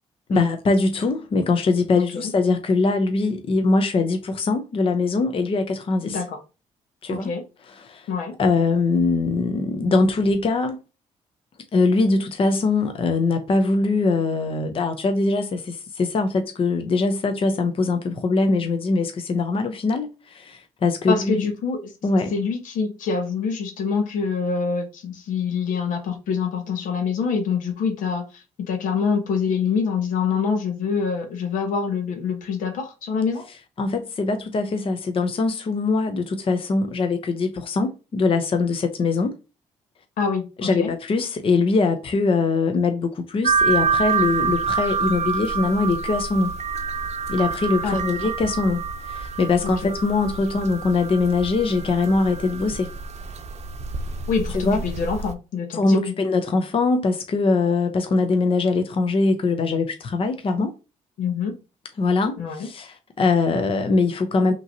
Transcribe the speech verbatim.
Bah, pas du tout, mais quand je te dis pas du tout, OK. c'est-à-dire que là, lui, il moi, je suis à dix pour cent de la maison et lui à quatre-vingt-dix. D'accord. Tu OK. vois? Ouais. Hem, dans tous les cas, heu, lui, de toute façon, heu, n'a pas voulu, heu alors tu vois, déjà, ça c'est c'est ça, en fait, que déjà ça, tu vois, ça me pose un peu problème et je me dis: «Mais est-ce que c'est normal au final?» Parce que Parce que du lui coup, c ouais. c'est lui qui qui a voulu justement que qu'il qu'il ait un apport plus important sur la maison et donc du coup, il t'a il t'a clairement posé les limites en disant: «Non, non, je veux, heu, je veux avoir le le le plus d'apport sur la maison»? En fait, c'est pas tout à fait ça. C'est dans le sens où moi, de toute façon, j'avais que dix pour cent de la somme de cette maison. Ah oui, J'avais pas OK. plus et lui a pu, heu, mettre beaucoup plus et après le le prêt immobilier finalement, il est que à son nom. Il a pris le prêt Ah, immobilier qu'à son nom. Mais parce qu'en OK. fait, moi, entre-temps, donc on a déménagé, j'ai carrément arrêté de bosser. Oui, pour Tu vois? t'occuper de l'enfant, de ton Pour petit bout. m'occuper de notre enfant parce que, heu, parce qu'on a déménagé à l'étranger et que, bah, j'avais plus de travail clairement. Mmh mh. Voilà. Ouais. Heu, mais il faut quand même